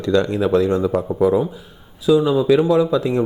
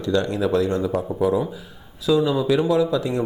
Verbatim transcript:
பற்றி தான் இந்த பதிவில் வந்து பார்க்க போகிறோம். ஸோ நம்ம பெரும்பாலும் பார்த்திங்க